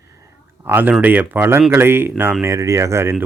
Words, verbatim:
அதனுடைய பலன்களை நாம் நேரடியாக அறிந்து